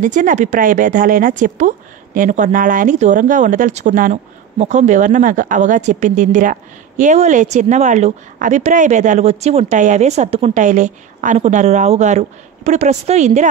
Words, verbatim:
చిన్న అభిప్రాయ భేదాలైనా చెప్పు. నేను కొన్నాళ్ళు ఆయనకి దూరంగా ఉండదలుచుకున్నాను. ముఖం వివరణ అవగా చెప్పింది ఇందిర. ఏవోలే చిన్నవాళ్ళు, అభిప్రాయ భేదాలు వచ్చి ఉంటాయి, అవే సర్దుకుంటాయిలే అనుకున్నారు రావుగారు. ఇప్పుడు ప్రస్తుతం ఇందిర